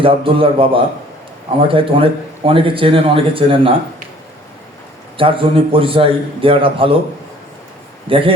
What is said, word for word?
আব্দুল্লাহর বাবা আমাকে হয়তো অনেক অনেকে চেনেন, অনেকে চেনেন না, যার জন্য পরিচয় দেওয়াটা ভালো। দেখে